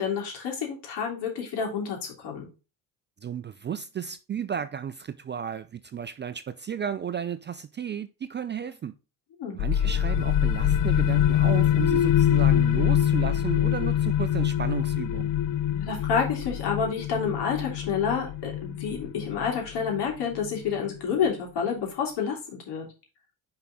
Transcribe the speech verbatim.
denn nach stressigen Tagen wirklich wieder runterzukommen? So ein bewusstes Übergangsritual, wie zum Beispiel ein Spaziergang oder eine Tasse Tee, die können helfen. Hm. Manche schreiben auch belastende Gedanken auf, um sie sozusagen loszulassen oder nutzen kurze Entspannungsübungen. Da frage ich mich aber, wie ich dann im Alltag schneller, äh, wie ich im Alltag schneller merke, dass ich wieder ins Grübeln verfalle, bevor es belastend wird.